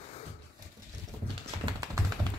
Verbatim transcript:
(no speech)